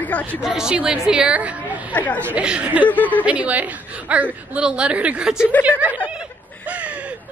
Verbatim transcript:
I got you, girl. She lives here. I got you. Anyway, our little letter to Gretchen, get ready.